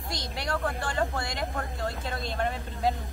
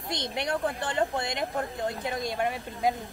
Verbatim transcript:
Sí, vengo con todos los poderes porque hoy quiero llevarme el primer lugar.